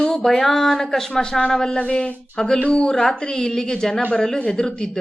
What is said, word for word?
ಭಯಾನಕ ಸ್ಮಶಾನವಲ್ಲವೇ? ಹಗಲೂ ರಾತ್ರಿ ಇಲ್ಲಿಗೆ ಜನ ಬರಲು ಹೆದರುತ್ತಿದ್ದರು.